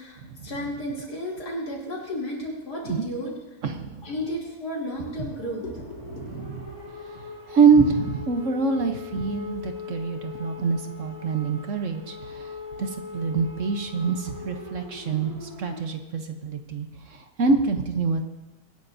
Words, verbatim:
strengthen skills, and develop the mental fortitude needed for long term growth. And overall, I feel that career development is about blending courage, discipline, patience, reflection, strategic visibility, and continuous